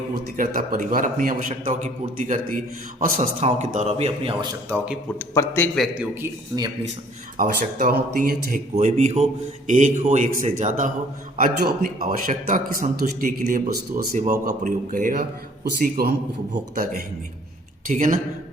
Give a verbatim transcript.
पूर्तिकर्ता परिवार अपनी आवश्यकताओं की पूर्ति करती है और संस्थाओं के द्वारा भी अपनी आवश्यकताओं की पूर्ति, प्रत्येक व्यक्तियों की अपनी अपनी आवश्यकताएं होती हैं, चाहे कोई भी हो, एक हो, एक से ज़्यादा हो, और जो अपनी आवश्यकता की संतुष्टि के लिए वस्तु और सेवाओं का प्रयोग करेगा उसी को हम उपभोक्ता कहेंगे। ठीक है ना।